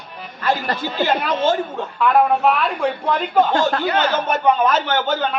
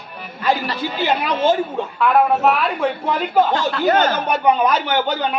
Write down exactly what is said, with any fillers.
அடி நான் சித்தி அங்க ஓடி போடுவா. ஆனா உன வாரி போய் போதிக்கோ. ஓ நீ போய் போய் போவாங்க வாரி போய் போய்